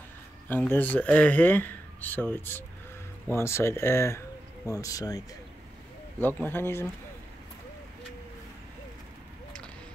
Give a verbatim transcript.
and there's the air here, so it's one side air, one side lock mechanism.